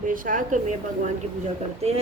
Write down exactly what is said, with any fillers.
वैशाख में भगवान की पूजा करते हैं।